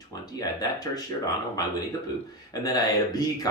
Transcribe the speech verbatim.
twenty. I had that t-shirt on, or my Winnie the Pooh, and then I had a bee